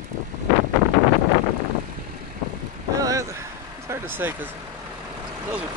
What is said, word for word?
Well, it's hard to say because those are